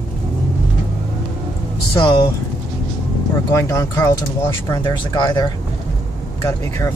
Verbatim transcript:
So we're going down Carlton Washburn. There's the guy there. Got to be careful.